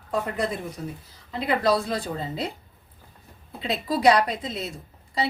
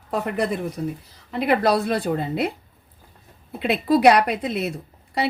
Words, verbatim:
పర్ఫెక్ట్గా తిరుగుతుంది. అంటే ఇక్కడ బ్లౌజ్లో చూడండి, ఇక్కడ ఎక్కువ గ్యాప్ అయితే లేదు, కానీ